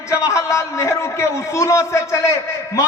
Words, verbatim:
जवाहरलाल नेहरू के उसूलों से चले।